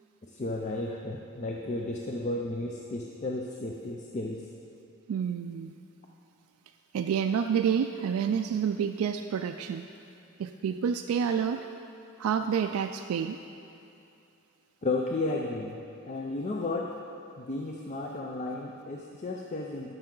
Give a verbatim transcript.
Yes, you are right. Like uh, digital world needs digital safety skills. At the end of the day, awareness is the biggest protection. If people stay alert, half the attacks fail. Totally agree. And you know what? Being smart online is just as important